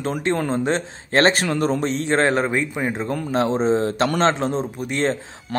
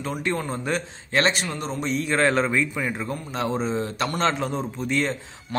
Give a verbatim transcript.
Twenty one வந்து election வந்து ரொம்ப ஈகராக எல்லாரும் வெயிட் பண்ணிட்டு இருக்கோம். நான் ஒரு தமிழ்நாட்டில் வந்து ஒரு புதிய